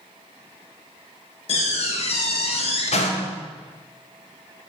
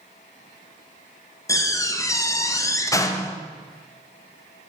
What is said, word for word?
(no speech)